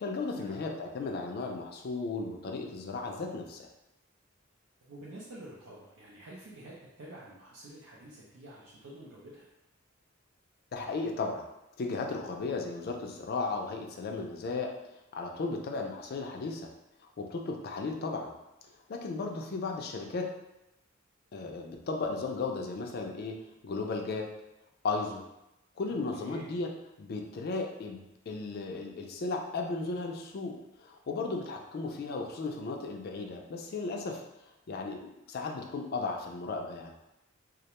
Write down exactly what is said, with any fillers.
فالجودة في النهاية بتعتمد على نوع المحصول وطريقة الزراعة ذات نفسها. وبالنسبة للرقابة، يعني هل في جهات بتتابع المحاصيل الحديثة دي علشان تضمن جودتها؟ ده حقيقي طبعا، في جهات رقابية زي وزارة الزراعة وهيئة سلام الغذاء على طول بتتابع المحاصيل الحديثة وبتطلب تحاليل طبعا. لكن برضو في بعض الشركات آه، بتطبق نظام جودة زي مثلا ايه جلوبال جاب، ايزو. كل المنظمات اوكي. دي بتراقب ال- ال- السلع قبل نزولها للسوق، وبرضه بيتحكموا فيها وخصوصا في المناطق البعيدة، بس هي للأسف يعني ساعات بتكون أضعف في المراقبة يعني.